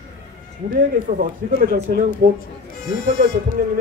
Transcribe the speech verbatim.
우리에게 있어서 지금의 정치는 곧 윤석열 대통령님의